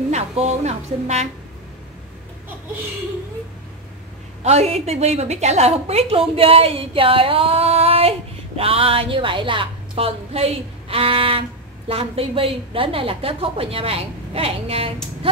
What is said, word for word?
nào cô nào học sinh ta? Ơi tivi mà biết trả lời không biết luôn, ghê vậy trời ơi. Rồi như vậy là phần thi à, làm tivi đến đây là kết thúc rồi nha bạn. Các bạn thích